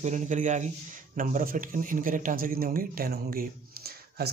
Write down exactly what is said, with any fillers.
Value निकल के आ गई। Number of hit incorrect answer कितने होंगे, टेन होंगे।